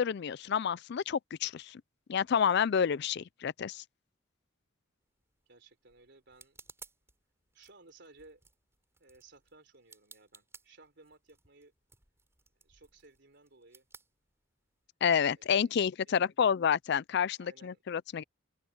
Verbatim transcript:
görünmüyorsun ama aslında çok güçlüsün. Yani tamamen böyle bir şey pilates. Gerçekten öyle. Ben şu anda sadece e, satranç oynuyorum ya ben. Şah ve mat yapmayı çok sevdiğimden dolayı. Evet, e, en keyifli tarafı o zaten. Karşındakinin aynen. suratına